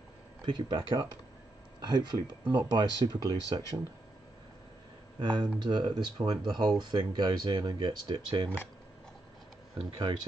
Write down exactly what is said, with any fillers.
pick it back up, hopefully not by a super glue section, and uh, at this point the whole thing goes in and gets dipped in and coated.